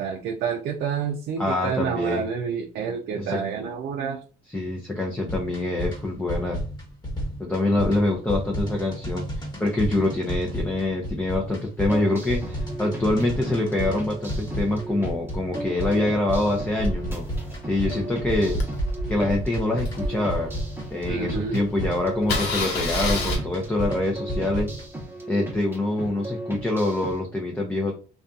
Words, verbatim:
tal, qué tal, qué tal, si tú Ah, te enamoras de también. mí, el que te Esa, haga enamorar. sí, esa canción también es full buena. Yo también la- le me gusta bastante esa canción. Pero es que el Juro tiene, tiene, tiene bastantes temas. Yo creo que actualmente se le pegaron bastantes temas como, como que él había grabado hace años, ¿no? Y yo siento que, que la gente no las escuchaba eh, en esos Ujú. tiempos y ahora como que se le pegaron con todo esto de las redes sociales. Este, uno, uno se escucha lo- lo- los temitas viejos